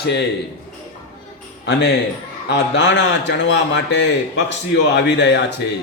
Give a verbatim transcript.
છે અને આ દાણા ચણવા માટે પક્ષીઓ આવી રહ્યા છે.